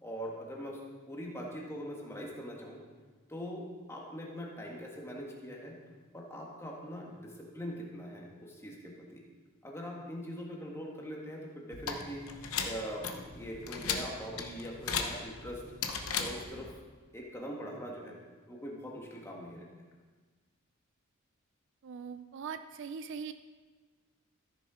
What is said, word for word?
और अगर मैं उस पूरी बातचीत को अगर मैं समराइज़ करना चाहूँ, तो आपने अपना टाइम कैसे मैनेज किया है और आपका अपना डिसिप्लिन कितना है उस चीज़ के प्रति। अगर आप इन चीज़ों पे कंट्रोल कर लेते हैं तो फिर डेफ़िनेटली अ, ये कोई नया हॉबी या कोई नया इंटरेस्ट या उस तरफ एक कदम बढ़ाना जो है, वो कोई बहुत मुश्किल काम नहीं है। तो बहुत सही सही